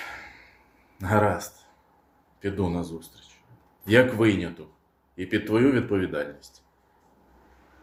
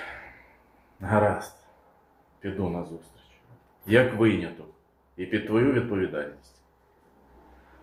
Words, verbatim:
Гаразд, піду на зустріч. Як виняток. І під твою відповідальність.